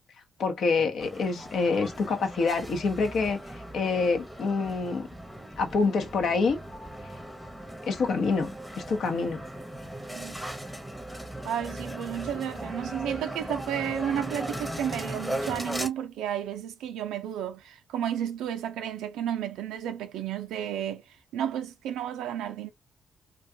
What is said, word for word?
porque es, eh, es tu capacidad. Y siempre que eh, mm, apuntes por ahí, es tu camino, es tu camino. Ay, sí, pues muchas gracias. No sé, siento que esta fue una plática que me dio mucho ánimo porque hay veces que yo me dudo, como dices tú, esa creencia que nos meten desde pequeños de, no, pues es que no vas a ganar dinero